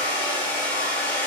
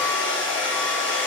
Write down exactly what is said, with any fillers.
(no speech)